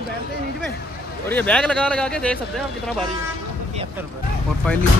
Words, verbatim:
और ये बैग लगा लगा के देख सकते हैं आप कितना भारी है। और फाइनली